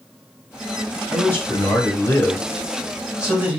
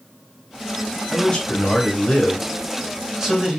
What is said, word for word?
I wish Bernard had lived so that he